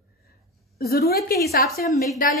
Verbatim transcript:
जरूरत के हिसाब से हम मिल्क डालें।